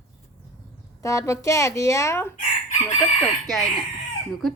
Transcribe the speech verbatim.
ตอดบักแจ้เดียวหนูก็ตกใจเนี่ยหนูก็